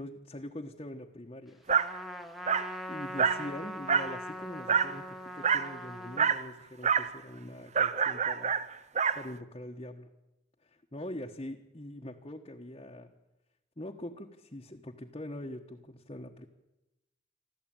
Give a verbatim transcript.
Salió cuando estaba en la primaria. Y decían, igual así como nos dijeron que Pikachu era el demonio, nos dijeron que eso era una canción para, para invocar al diablo. ¿No? Y así, y me acuerdo que había, no creo que sí, porque todavía no había YouTube cuando estaba en la primaria.